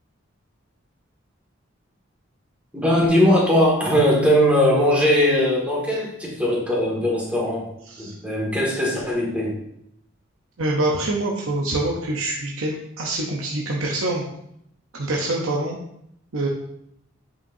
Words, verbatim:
Ben, dis-moi, toi, euh, t'aimes euh, manger euh, dans quel type de, reca- de restaurant? T'aimes quelle spécialité? Euh, bah après moi, faut savoir que je suis quand même assez compliqué comme personne, comme personne, pardon. Euh,